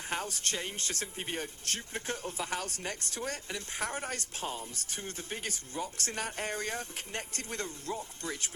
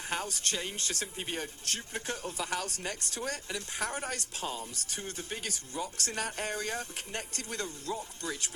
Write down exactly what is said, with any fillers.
house changed to simply be a duplicate of the house next to it. And in Paradise Palms, two of the biggest rocks in that area were connected with a rock bridge